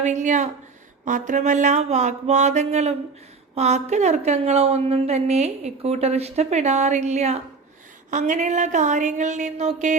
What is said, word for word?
ഉണ്ടാവില്ല. മാത്രമല്ല വാഗ്വാദങ്ങളും വാക്ക് തർക്കങ്ങളോ ഒന്നും തന്നെ ഇക്കൂട്ടർ ഇഷ്ടപ്പെടാറില്ല. അങ്ങനെയുള്ള കാര്യങ്ങളിൽ നിന്നൊക്കെ